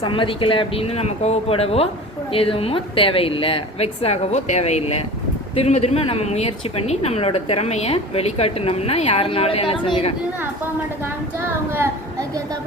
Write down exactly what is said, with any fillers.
சம்மதிக்கலை அப்படின்னு நம்ம கோவப்படவோ எதுவும் தேவையில்லை, வெக்ஸ் ஆகவோ தேவையில்லை. திரும்ப திரும்ப நம்ம முயற்சி பண்ணி நம்மளோட திறமையை வெளிக்காட்டினோம்னா யாருனாலும் என்ன செஞ்சுக்கலாம். அப்பா அம்மாட்ட காமிச்சா அவங்க